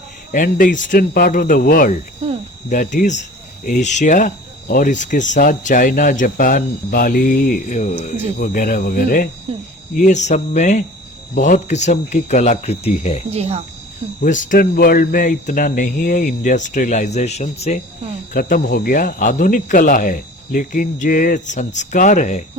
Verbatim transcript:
and the eastern part of the world, hmm. that is Asia और इसके साथ China, Japan, बाली वगैरह वगैरह, ये सब में बहुत किस्म की कलाकृति है। जी हाँ। वेस्टर्न वर्ल्ड में इतना नहीं है, इंडस्ट्रियलाइजेशन से खत्म हो गया, आधुनिक कला है, लेकिन जो संस्कार है